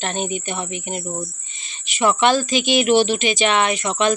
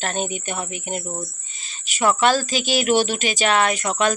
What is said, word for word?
টানিয়ে দিতে হবে এখানে রোদ। সকাল থেকেই রোদ উঠে যায়, সকাল